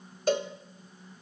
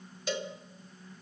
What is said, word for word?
(no speech)